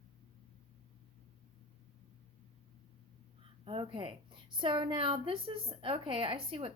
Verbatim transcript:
Okay, so now this is, okay, I see what